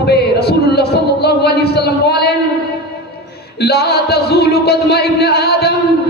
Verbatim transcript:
রাসূলুল্লাহ সাল্লাল্লাহু আলাইহি ওয়াসাল্লাম বলেন লা তাযুলু কদমা ইবনে আদম